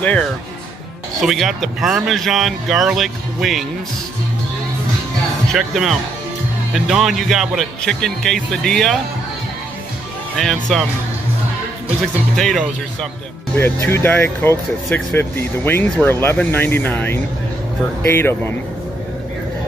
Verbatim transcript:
there. So we got the Parmesan garlic wings. Check them out. And Dawn, you got what, a chicken quesadilla and some, looks like some potatoes or something. We had two Diet Cokes at six fifty. The wings were eleven ninety-nine for eight of them.